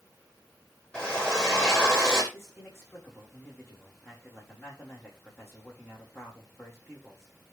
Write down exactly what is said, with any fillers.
This inexplicable individual acted like a mathematics professor working out a problem for his pupils.